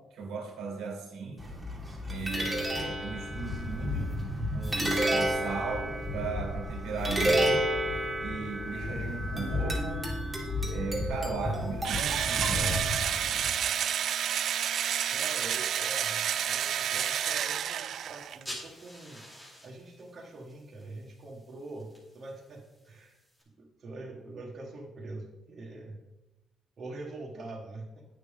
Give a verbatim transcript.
que eu gosto de fazer assim. E eu misturo tudo com sal para temperar ele e deixo ele no fogo. É, cara, eu acho muito bom. A gente tem um cachorrinho, cara, a gente comprou. Tu vai, tu vai, tu vai ficar surpreso, porque ou revoltado, né?